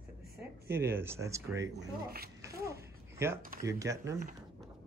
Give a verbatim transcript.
Is it the six? It is. That's great, Wendy. Cool. Cool. Yep, you're getting them.